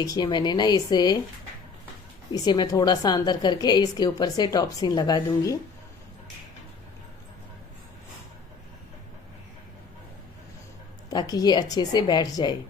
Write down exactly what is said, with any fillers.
देखिए मैंने ना इसे इसे मैं थोड़ा सा अंदर करके इसके ऊपर से टॉप सीन लगा दूंगी। ताकि ये अच्छे से बैठ जाए।